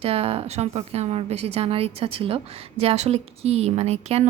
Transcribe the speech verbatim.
সম্পর্কে আমার বেশি জানার ইচ্ছা ছিল যে আসলে কি মানে কেন